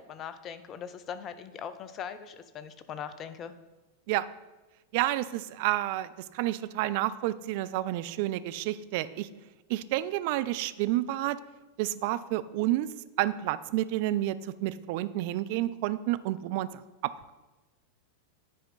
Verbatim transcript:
drüber nachdenke und dass es dann halt irgendwie auch nostalgisch ist, wenn ich drüber nachdenke. Ja. Ja, das ist, äh das kann ich total nachvollziehen. Das ist auch eine schöne Geschichte. Ich ich denke mal, das Schwimmbad, das war für uns ein Platz, mit denen wir zu mit Freunden hingehen konnten und wo wir uns auch ab